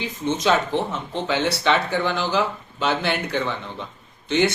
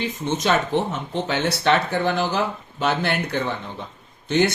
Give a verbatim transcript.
Flow chart को हमको पहले स्टार्ट करवाना होगा, बाद में एंड करवाना होगा। तो ये